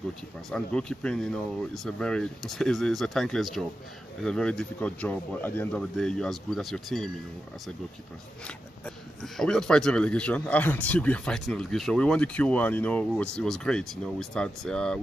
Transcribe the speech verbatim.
goalkeepers. And goalkeeping, you know, is a very is a, it's a thankless job. It's a very difficult job, but at the end of the day, you're as good as your team, you know, as a goalkeeper. Are we not fighting relegation? I don't think we are fighting relegation. We won the Q one, you know, it was it was great. You know, we start. Uh,